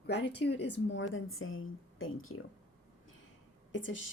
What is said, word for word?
Gratitude is more than saying thank you. It's a